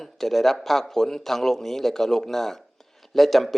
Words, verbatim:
จะได้รับภาคผลทั้งโลกนี้และก็โลกหน้าและจำเป็น